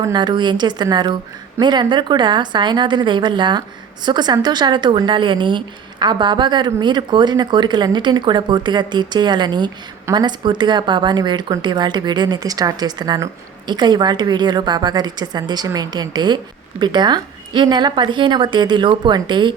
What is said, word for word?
ఉన్నారు, ఏం చేస్తున్నారు? మీరందరూ కూడా సాయినాథుని దయ వల్ల సుఖ సంతోషాలతో ఉండాలి అని, ఆ బాబాగారు మీరు కోరిన కోరికలన్నిటిని కూడా పూర్తిగా తీర్చేయాలని మనస్ఫూర్తిగా బాబాని వేడుకుంటూ ఇవాళ వీడియోని అయితే స్టార్ట్ చేస్తున్నాను. ఇక ఇవాళ వీడియోలో బాబాగారు ఇచ్చే సందేశం ఏంటి అంటే, బిడ్డ, ఈ నెల పదిహేనవ తేదీ లోపు అంటే